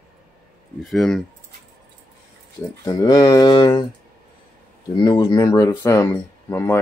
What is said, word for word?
You feel me? Dun, dun, dun, dun. The newest member of the family, my mic.